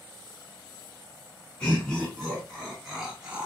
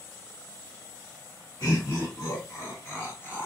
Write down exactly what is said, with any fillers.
(no speech)